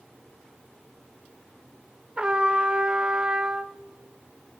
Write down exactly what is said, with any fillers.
(no speech)